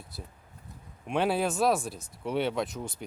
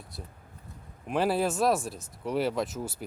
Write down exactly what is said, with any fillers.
У мене є заздрість, коли я бачу успіх